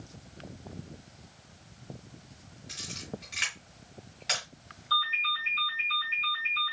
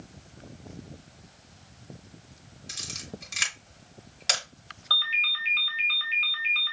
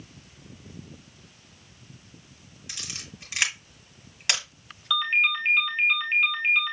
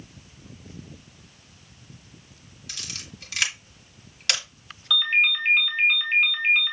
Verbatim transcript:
(no speech)